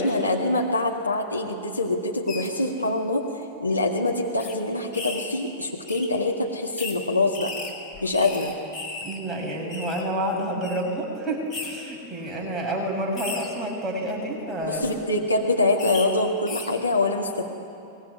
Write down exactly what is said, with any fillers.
أنا الأدمة بتاعت بتاعت إيه جدتي وجدتك، وبحس سبحان الله إن الأدمة دي بتاخد منها كده بصي شوكتين تلاتة بتحسي إن خلاص بقى مش قادرة. لا يعني هو أنا واعدة هجربها يعني أنا أول مرة هسمع الطريقة دي ف... بس التركات بتاعتها رياضة وكل حاجة وأنا مستنية